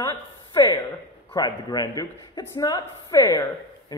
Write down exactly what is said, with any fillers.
Not fair, cried the Grand Duke. It's not fair.